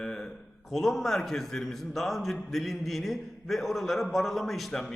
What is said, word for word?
kolon merkezlerimizin daha önce delindiğini ve oralara baralama işlemi